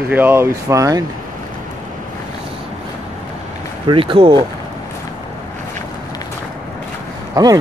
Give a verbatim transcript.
You always find pretty cool. I'm gonna